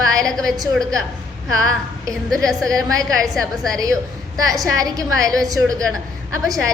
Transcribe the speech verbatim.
വായിലൊക്കെ വെച്ച് കൊടുക്കുക. ആ എന്തൊരു രസകരമായ കാഴ്ച. അപ്പോൾ സരയു ഷാരിക്കും വായിൽ വെച്ച് കൊടുക്കുകയാണ്. അപ്പോൾ ഷാരി